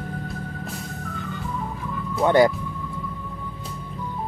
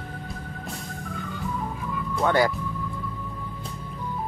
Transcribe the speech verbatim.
Quá đẹp.